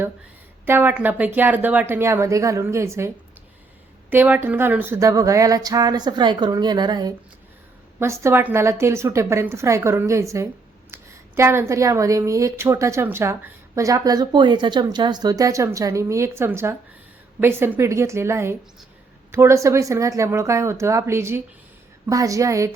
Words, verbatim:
त्या वाटणापैकी अर्ध वाटण यामध्ये घालून घ्यायचं आहे. ते वाटण घालून सुद्धा बघा याला छान असं फ्राय करून घेणार आहे. मस्त वाटणाला तेल सुटेपर्यंत फ्राय करून घ्यायचं आहे. त्यानंतर यामध्ये मी एक छोटा चमचा म्हणजे आपला जो पोहेचा चमचा असतो त्या चमच्याने मी एक चमचा बेसन पीठ घेतलेलं आहे. थोडंसं बेसन घातल्यामुळं काय होतं, आपली जी भाजी आहे